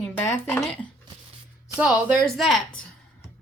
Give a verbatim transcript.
bath in it. So there's that.